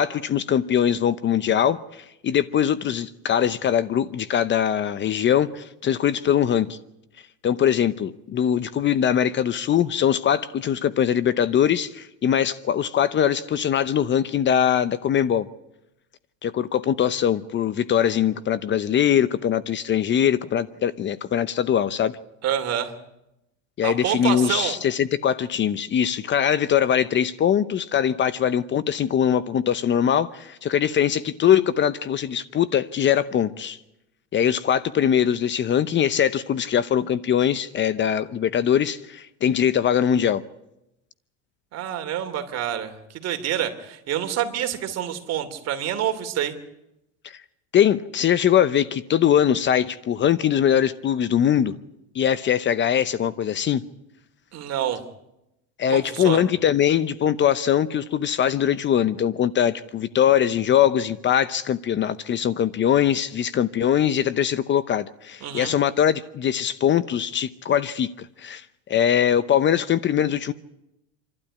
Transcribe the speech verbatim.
quatro últimos campeões vão para o Mundial e depois outros caras de cada grupo, de cada região, são escolhidos pelo ranking. Então, por exemplo, do, de clube da América do Sul, são os quatro últimos campeões da Libertadores e mais os quatro melhores posicionados no ranking da, da Conmebol, de acordo com a pontuação, por vitórias em Campeonato Brasileiro, Campeonato Estrangeiro, Campeonato, né, campeonato Estadual, sabe? Aham. Uhum. E aí definiu os sessenta e quatro times. Isso, cada vitória vale três pontos, cada empate vale um ponto, assim como numa pontuação normal. Só que a diferença é que todo o campeonato que você disputa te gera pontos. E aí os quatro primeiros desse ranking, exceto os clubes que já foram campeões é, da Libertadores, têm direito à vaga no Mundial. Caramba, cara, que doideira. Eu não sabia essa questão dos pontos, pra mim é novo isso daí. Tem, você já chegou a ver que todo ano sai tipo o ranking dos melhores clubes do mundo? I F F H S, alguma coisa assim? Não. É Como tipo um funciona? ranking também de pontuação que os clubes fazem durante o ano. Então conta tipo vitórias em jogos, empates, campeonatos que eles são campeões, vice-campeões e até terceiro colocado. E a Uhum. somatória de- desses pontos te qualifica. É, o Palmeiras ficou em primeiro nos últimos